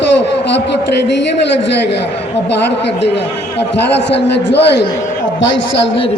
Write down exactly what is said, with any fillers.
तो आपकी ट्रेनिंग में लग जाएगा और बाहर कर देगा। अठारह साल में ज्वाइन और बाईस साल में